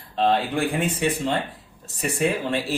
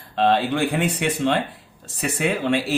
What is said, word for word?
এগুলো এখানেই শেষ নয়, শেষে মানে